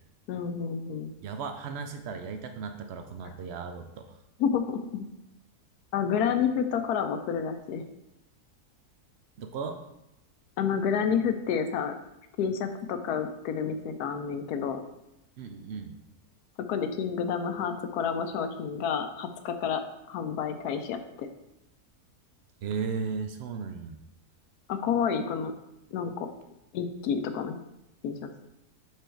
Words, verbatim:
うんうんうん。やば、話してたらやりたくなったからこの後やろうと。あ、グラニフとコラボするらしい。どこ？あの、グラニフっていうさ、T シャツとか売ってる店があんねんけど、うんうん。そこでキングダムハーツコラボ商品がはつかから販売開始やって。へえ、そうなんや。あ、かわいい、この、なんか、イッキーとかの T シャツ。